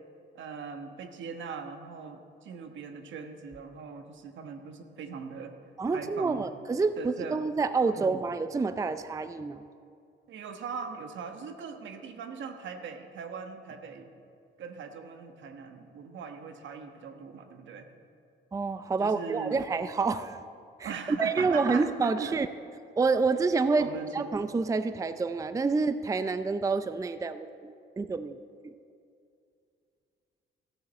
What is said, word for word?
呃被接纳，然后进入别人的圈子，然后就是他们都是非常的哦，这么可是不是都是在澳洲吗？有这么大的差异吗？有差有差，就是各每个地方，就像台北、台湾、台北跟台中跟台南文化也会差异比较多嘛，对不对？哦，好吧，就是、我觉得好像还好，因为我很少去，我我之前会比较常出差去台中啦，但是台南跟高雄那一带我很久没有。